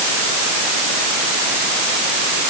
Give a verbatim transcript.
(no speech)